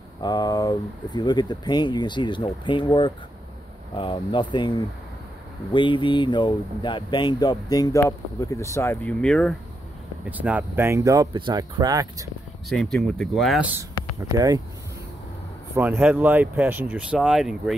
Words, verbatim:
Um, if you look at the paint, you can see there's no paint work, um, nothing wavy, no, not banged up, dinged up. Look at the side view mirror. It's not banged up, it's not cracked. Same thing with the glass, okay? Front headlight, passenger side in great